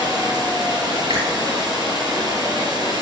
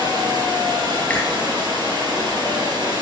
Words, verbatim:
(no speech)